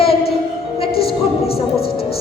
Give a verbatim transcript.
let us God bless our